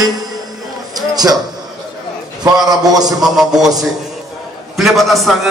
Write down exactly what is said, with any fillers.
Father bossy, mama bossy. Play by the song.